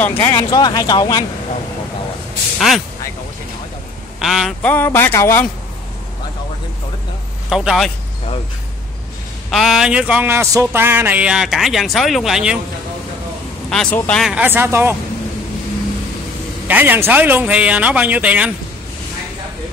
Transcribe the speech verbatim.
Còn khác anh có hai cầu không anh? Không, một cầu à. À? Hai cầu có nhỏ trong. À, có ba cầu không? Ba cầu thêm cầu đít nữa. Cầu trời. Ừ. À, như con Sota này cả vàng sới luôn là nhiêu? À, Sota, à Sato. Cả vàng sới luôn thì nó bao nhiêu tiền anh?